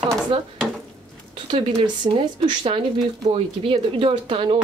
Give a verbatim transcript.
fazla tutabilirsiniz. üç tane büyük boy gibi ya da dört tane